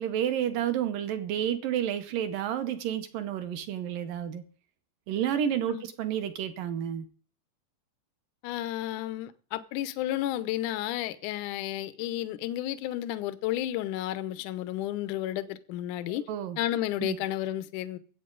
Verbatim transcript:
இல்ல வேற ஏதாவது உங்களது டே டு டே லைஃப்ல ஏதாவது சேஞ்ச் பண்ண ஒரு விஷயங்கள் ஏதாவது? எல்லாரும் என்ன நோட்டீஸ் பண்ணி இத கேட்டாங்க. ஆம், அப்படி சொல்லணும் அப்படின்னா, அ இ எங்க வீட்ல வந்து நாங்க ஒரு தொழில் ஒண்ணு ஆரம்பிச்சோம். ஒரு மூன்று வருடத்திற்கு முன்னாடி. ஓ! நானும் என்னுடைய ம். கணவரும் சேர்ந்து.